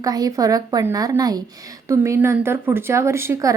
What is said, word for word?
काही फरक पडणार नाही. तुम्ही नंतर पुढच्या वर्षी करा